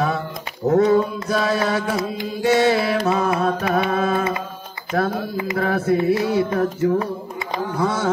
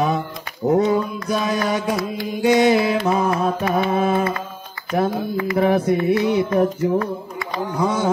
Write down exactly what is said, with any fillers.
ओम जय गंगे माता चंद्रशीत जो